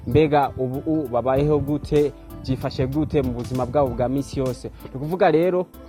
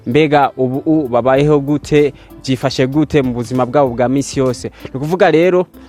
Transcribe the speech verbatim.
mbega ubu babayeho gute, byifashe gute mu buzima bwabo bwa misi yose. Ni kuvuga rero